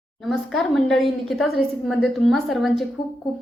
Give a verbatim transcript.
नमस्कार मंडळी, निकिताज रेसिपीमध्ये तुम्हा सर्वांचे खूप खूप